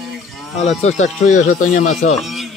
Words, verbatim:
ale coś tak czuję, że to nie ma co.